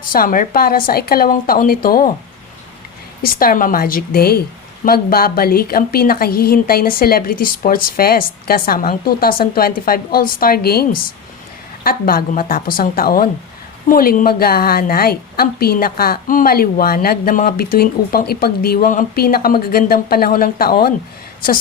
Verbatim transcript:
Summer para sa ikalawang taon nito. Star Ma-Magic Day. Magbabalik ang pinakahihintay na Celebrity Sports Fest kasama ang two thousand twenty-five All-Star Games. At bago matapos ang taon, muling maghahanay ang pinakamaliwanag na mga bituin upang ipagdiwang ang pinakamagagandang panahon ng taon